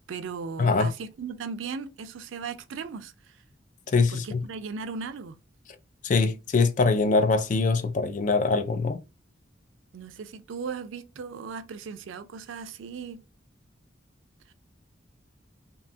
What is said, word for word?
Pero Ajá. así es como también eso se va a extremos, Sí, sí, porque es sí. para llenar un algo. Sí, sí es para llenar vacíos o para llenar algo, ¿no? No sé si tú has visto o has presenciado cosas así.